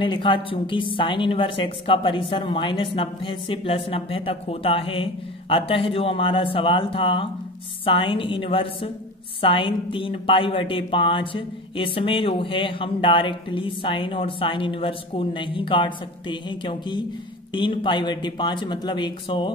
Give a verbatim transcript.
लिखा चूंकि sine inverse x का परिसर माइनस नब्बे से प्लस नब्बे तक होता है, अतः जो हमारा सवाल था साइन इनवर्स साइन तीन पाई बटे पांच, इसमें जो है हम डायरेक्टली साइन और साइन इनवर्स को नहीं काट सकते हैं, क्योंकि तीन पाई बटे पांच मतलब एक सौ